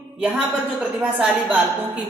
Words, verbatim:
यहाँ पर जो प्रतिभाशाली बालकों की